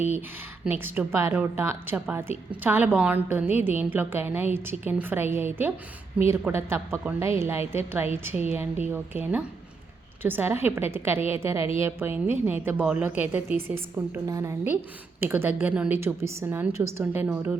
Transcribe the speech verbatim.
Next parotta, chapati చాలా బాగుంటుంది దేంట్లోకైనా. ఈ చికెన్ ఫ్రై అయితే మీరు కూడా తప్పకుండా ఇలా అయితే ట్రై చేయండి, ఓకేనా. చూసారా, ఇప్పుడైతే కర్రీ అయితే రెడీ అయిపోయింది. నేనైతే బౌల్లోకి అయితే తీసేసుకుంటున్నానండి. మీకు దగ్గర నుండి చూపిస్తున్నాను, చూస్తుంటే నోరు